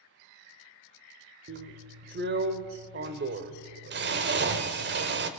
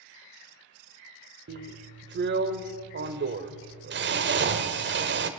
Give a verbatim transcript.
Drill on door.